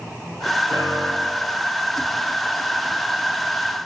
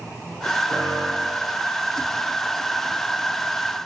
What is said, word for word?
(no speech)